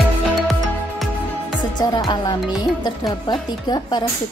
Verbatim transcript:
Secara alami terdapat tiga parasit